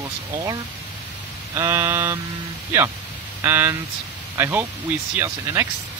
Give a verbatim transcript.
was all. Um, yeah, and I hope we see us in the next